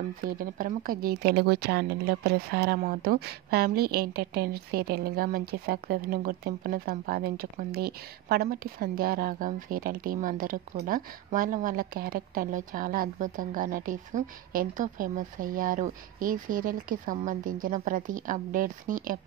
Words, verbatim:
Serial ప్రముఖ G Telugu ఛానల్లో ప్రసారమవుతూ family entertainer సీరియల్గా మంచి సక్సెస్ను గుర్తింపును సంపాదించుకుంది. పడమటి సంధ్యారాగం సీరియల్ టీం అందరూ కూడా వాళ్ళ వాళ్ళ క్యారెక్టర్లో చాలా అద్భుతంగా నటిస్తూ ఎంతో ఫేమస్ అయ్యారు. ఈ సీరియల్కి సంబంధించిన ప్రతి అప్డేట్స్ని